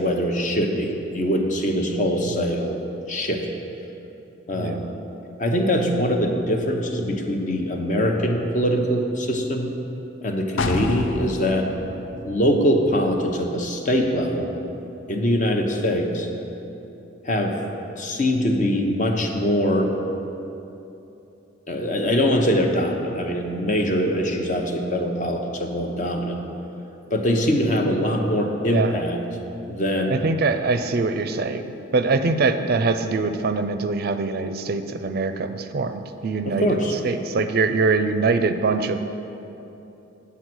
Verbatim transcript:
whether it should be. You wouldn't see this wholesale shift. Uh, I think that's one of the differences between the American political system and the Canadian, is that local politics at the state level in the United States have seemed to be much more, I, I don't want to say they're dominant. I mean, major issues, obviously federal politics are more dominant, but they seem to have a lot more impact yeah. than... I think I, I see what you're saying, but I think that that has to do with fundamentally how the United States of America was formed. The United States, like you're, you're a united bunch of